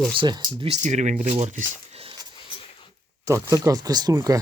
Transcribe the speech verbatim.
Все, двісті гривень буде вартість. Так, така каструлька